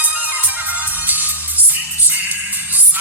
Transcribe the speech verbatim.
(no speech)